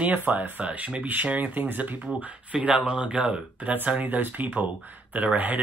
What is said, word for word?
near fire first. You may be sharing things that people figured out long ago, but that's only those people that are ahead of